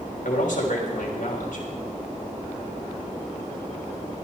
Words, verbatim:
It would also great for language.